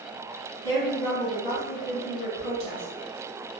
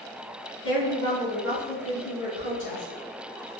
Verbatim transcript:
There you rebel, not with good humor protesting.